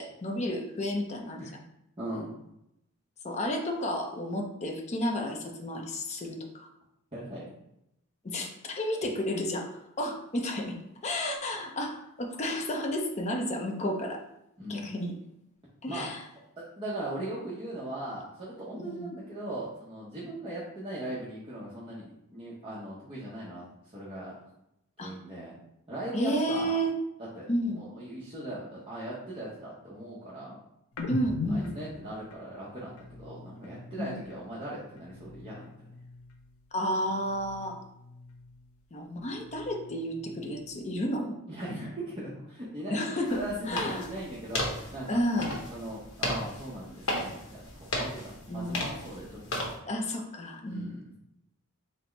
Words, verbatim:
伸びる笛みたいなのあるじゃん。うん。そう、あれとかを持って吹きながら挨拶回りするとか。はいはい。絶対見てくれるじゃん。あみたいな。あ、お疲れ様ですってなるじゃん、向こうから。うん、逆に。まあ、だから俺よく言うのは、それと同じなんだけど、その自分がやってないライブに行くのがそんなに、にあの得意じゃないな、それが原因で。ライブやっぱ、えー、だってもう一緒だよ、あ、やってたやつだって思うから、うん、あいつねってなるから楽なんだけど、なんかやってない時はお前誰ってなりそうで嫌なんだよね。あー、いやお前誰って言ってくるやついるの？いや、いないけど、いないそれはすごいしないんだけど、なんか、うん、その、ああ、そうなんですね、まずはそうで、あ、そっか。